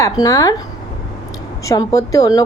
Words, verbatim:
আপনার সম্পত্তি অন্য